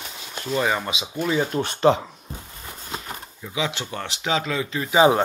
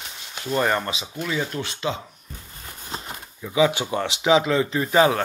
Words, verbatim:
suojaamassa kuljetusta. Ja katsokaa, täältä löytyy tällä.